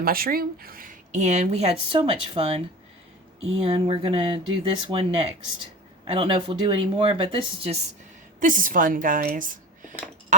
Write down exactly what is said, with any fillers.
mushroom, and we had so much fun. And we're gonna do this one next. I don't know if we'll do any more, but this is just, this is fun, guys.